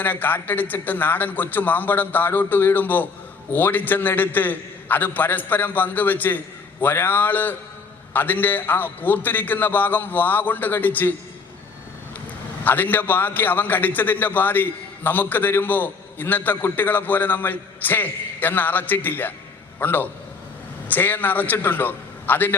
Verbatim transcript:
അങ്ങനെ കാറ്റടിച്ചിട്ട് നാടൻ കൊച്ചു മാമ്പഴം താഴോട്ട് വീടുമ്പോൾ ഓടിച്ചെന്നെടുത്ത് അത് പരസ്പരം പങ്കുവെച്ച് ഒരാൾ അതിൻ്റെ ആ കൂർത്തിരിക്കുന്ന ഭാഗം വാ കൊണ്ട് കടിച്ച് അതിൻ്റെ ബാക്കി അവൻ കടിച്ചതിൻ്റെ പാതി നമുക്ക് തരുമ്പോൾ ഇന്നത്തെ കുട്ടികളെ പോലെ നമ്മൾ ഛേ എന്ന് അറച്ചിട്ടില്ല. ഉണ്ടോ? ഛേ എന്ന് അറച്ചിട്ടുണ്ടോ? അതിൻ്റെ